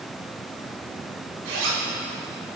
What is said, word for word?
(no speech)